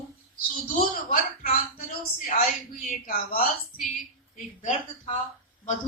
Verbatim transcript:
सुदूर वन प्रांतरों से आई हुई एक आवाज थी, एक दर्द था, मधुर